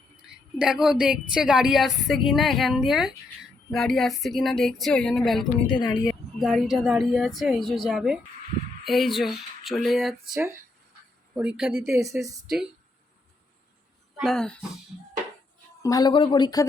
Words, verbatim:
দেখো দেখছে গাড়ি আসছে কিনা, এখান দিয়ে গাড়ি আসছে কিনা দেখছে, ওই জন্য ব্যালকনিতে দাঁড়িয়ে, গাড়িটা দাঁড়িয়ে আছে। এই যে যাবে, এই যে চলে যাচ্ছে পরীক্ষা দিতে এসএসটি। না ভালো করে পরীক্ষা